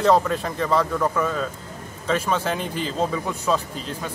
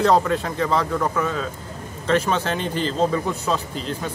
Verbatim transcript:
operation के बाद जो डॉक्टर करिश्मा सैनी थी वो बिल्कुल स्वस्थ थी, इसमें